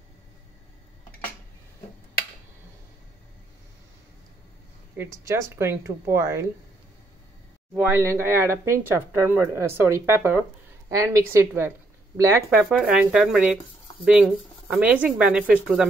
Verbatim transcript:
It's just going to boil. Boiling, I add a pinch of turmeric, uh, sorry, pepper, and mix it well. Black pepper and turmeric bring amazing benefits to the